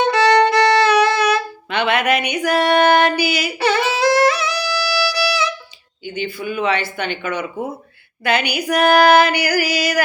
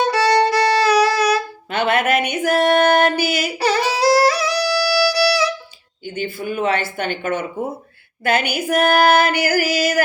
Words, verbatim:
మవదనిజాని ఇది ఫుల్ వాయిస్తాను ఇక్కడ వరకు. ధనిసాని